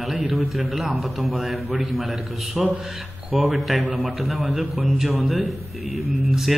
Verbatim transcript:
இருபத்தி ரெண்டுல ஐம்பத்தொன்பதாயிரம் கோடிக்கு மேலே இருக்குது. ஸோ கோவிட் டைமில் மட்டும்தான் வந்து கொஞ்சம் வந்து